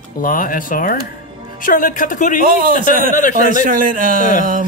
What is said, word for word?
Law S R? Charlotte Katakuri! Oh, so another Charlotte. Oh, Charlotte, um...